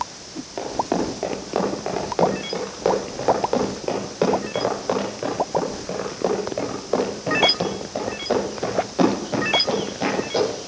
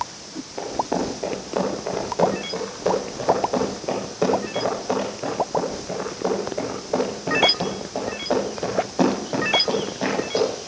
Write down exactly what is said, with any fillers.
(no speech)